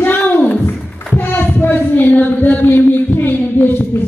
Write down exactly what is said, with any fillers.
Jones, past president of the W M U Canaan District, is